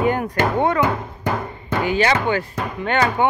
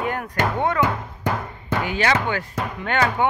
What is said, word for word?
bien seguro. Y ya pues me dan con